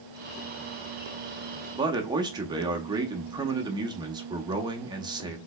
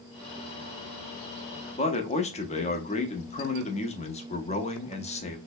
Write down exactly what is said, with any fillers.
But at Oyster Bay are great and permanent amusements for rowing and sailing.